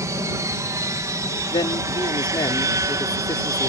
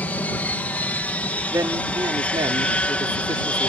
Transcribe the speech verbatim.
Then he was men with a sufficiency